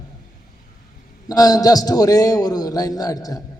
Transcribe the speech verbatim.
நான் ஜஸ்ட்டு ஒரே ஒரு லைன் தான் அடித்தேன்.